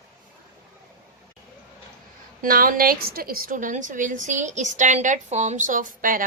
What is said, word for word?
Now next students will see standard forms of paragraph.